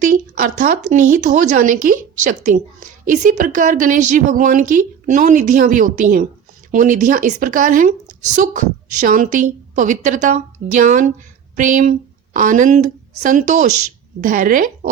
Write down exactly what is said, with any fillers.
शक्ति अर्थात निहित हो जाने की शक्ति। इसी प्रकार गणेश जी भगवान की नौ निधियाँ भी होती हैं। वो निधियाँ इस प्रकार हैं: सुख, शांति, पवित्रता, ज्ञान, प्रेम, आनंद, संतोष, धैर्य